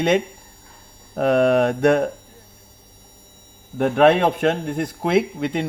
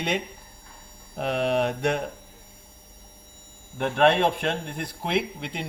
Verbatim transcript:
select uh, the the drive option. This is quick within